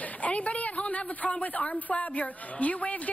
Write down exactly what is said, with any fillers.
Anybody at home have a problem with arm flab? You're, you wave